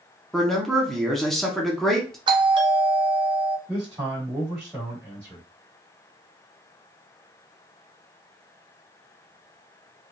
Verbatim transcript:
For a number of years I suffered a great... This time Wolverstone answered.